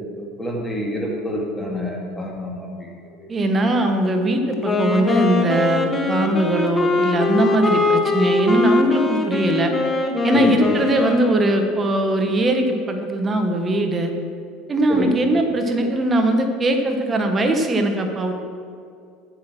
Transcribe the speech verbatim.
குழந்தை இறப்பதற்கான காரணம் அப்படின்றது. ஏன்னா, அவங்க வீட்டு பக்கம் வந்து இந்த பாம்புகளோ, இல்ல அந்த மாதிரி பிரச்சனையா என்னன்னு அவங்களுக்கும் புரியல. ஏன்னா இருக்கிறதே வந்து ஒரு இப்போ ஒரு ஏரிக்கு பக்கத்துல தான் அவங்க வீடு. என்ன அவனுக்கு சரிங்க. என்ன பிரச்சனைக்குன்னு நான் வந்து கேட்கறதுக்கான வயசு எனக்கு அப்ப